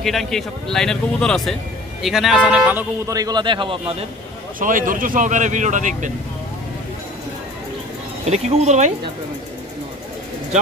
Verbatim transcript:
টাঙ্কি সব লাইনের কবুতর আছে, এখানে আছে অনেক ভালো কবুতর, এগুলো দেখাবো আপনাদের। সবাই ধৈর্য সহকারে ভিডিওটা দেখবেন। এটা কি কবুতর ভাই?